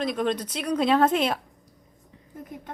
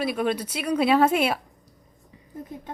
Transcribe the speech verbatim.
그러니까 그래도 지금 그냥 하세요. 여기 있다.